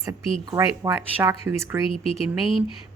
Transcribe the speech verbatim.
It's a big great white shark who is greedy, big and mean,